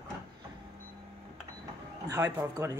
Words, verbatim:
I hope I've got it